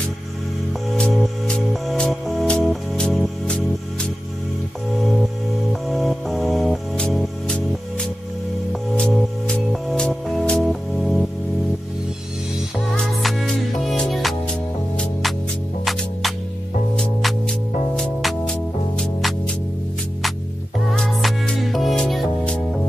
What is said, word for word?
(no speech)